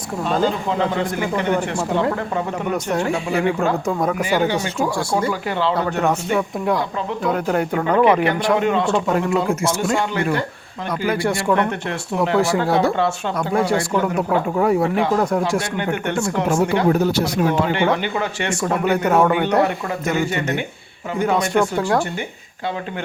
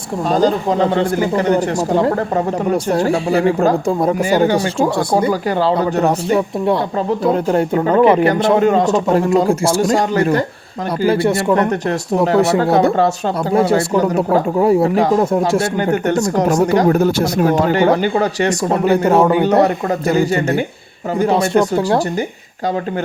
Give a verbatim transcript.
Aadhaar phone number అనేది link అనేది చేసుకోవాలి. అప్పుడే ప్రభుత్వం నుంచి డబ్బులు అనేవి ప్రభుత్వం మరొకసారి అకౌంట్లోకి రావడం జరుగుతుంది. ప్రభుత్వం ఎవరైతే రైతులు ఉన్నారో వారి అంశాలను కూడా పరిగణలోకి తీసుకుని మీరు అప్లై చేసుకోవడం గొప్ప విషయం కాదు. అప్లై చేసుకోవడంతో పాటు కూడా ఇవన్నీ కూడా సరి చేసుకుని పెట్టుకుంటే మీకు ప్రభుత్వం విడుదల చేసిన వెంటనే కూడా డబ్బులు అయితే రావడం అయితే జరుగుతుంది. ఇది రాష్ట్ర వ్యాప్తంగా కాబట్టి